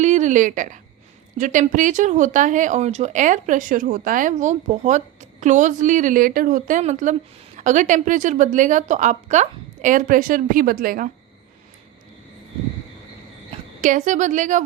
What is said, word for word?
Related. जो temperature होता है और जो एयर प्रेशर होता है वो बहुत क्लोजली रिलेटेड होते हैं। मतलब अगर टेम्परेचर बदलेगा तो आपका एयर प्रेशर भी बदलेगा। कैसे बदलेगा